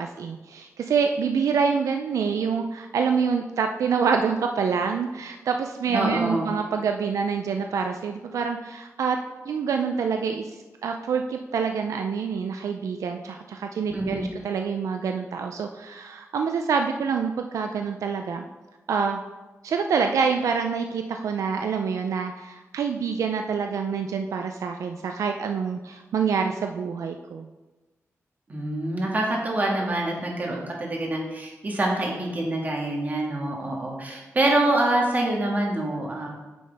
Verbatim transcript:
As in. Kasi bibihira yung ganon, eh, yung alam mo yun ta tinawagan ka pa lang, tapos maya-maya Oo. mga pagabi na nandiyan na para sa'yo 'di ba parang at yung ganon talaga is, ah, for keep talaga na ano yun, eh, na kaibigan tsaka tsaka chine-cherish ko Mm. talaga yung mga ganong tao. So, ang masasabi ko lang 'no pagka ganon talaga, ah, siya na talaga yung parang nakikita ko na alam mo yun, na kaibigan na talagang nandiyan para sa'kin sa kahit anong mangyari sa buhay ko. Hmm, nakakatuwa naman at nagkaroon ka talaga ng isang kaibigan na gaya niya 'no, oo. Pero, ah, sa'yo naman 'no, ah